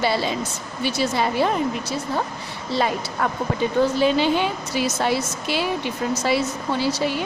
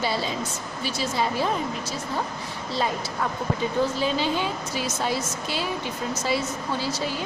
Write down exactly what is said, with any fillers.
Balance, which is heavier and which is the light. आपको potatoes लेने हैं, three size के, डिफरेंट साइज़ होने चाहिए।